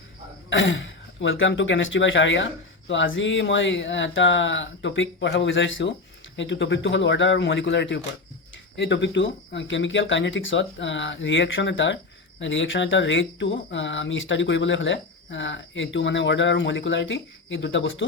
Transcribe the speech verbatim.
Welcome to chemistry বাই শাৰিয়া। তো আজি মই এটা টপিক পঢ়াব বিচাৰিছোঁ। এইটো টপিকটো হ'ল অৰ্ডাৰ আৰু মলিকুলাৰিটিৰ ওপৰত। এই টপিকটো কেমিকেল কাইনেটিক্সত ৰিয়েকশ্যন এটাৰ ৰিয়েকশ্যন এটাৰ ৰেটটো আমি ষ্টাডি কৰিবলৈ হ'লে এইটো মানে অৰ্ডাৰ আৰু মলিকুলাৰিটি এই দুটা বস্তু